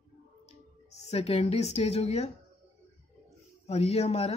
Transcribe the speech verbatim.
secondary stage हो गया और ये हमारा